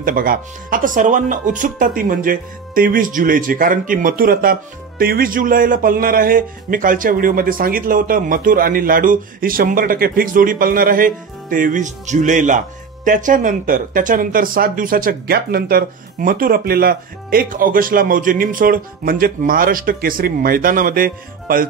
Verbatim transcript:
बघा आता सर्वांना उत्सुकता ती म्हणजे तेवीस जुलैची, कारण की मथुर आता तेवीस जुलैला पळणार आहे. मी कालच्या व्हिडिओमध्ये सांगितलं होतं मथुर आणि लाडू ही शंभर टक्के फिक्स जोडी पळणार आहे तेवीस जुलैला. त्याच्यानंतर त्याच्यानंतर सात दिवसाच्या गॅप नंतर मथुर आपल्याला एक ऑगस्टला मौजे निमसोड म्हणजे महाराष्ट्र केसरी मैदानामध्ये पळते.